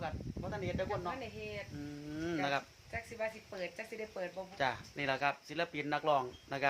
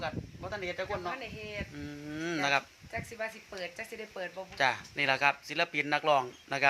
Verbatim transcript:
กันเพราะท่านเหตุแต่คนเนาะเหตุนะครับจักสิบาสิเปิดจักสิได้เปิดบ่จ้ะนี่แหละครับศิลปินนักร้องนะครับ